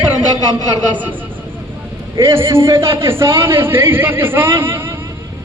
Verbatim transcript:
ਕਰਨ ਦਾ ਕੰਮ ਕਰਦਾ ਸੀ। ਇਸ ਸੂਬੇ ਦਾ ਕਿਸਾਨ, ਇਸ ਦੇਸ਼ ਦਾ ਕਿਸਾਨ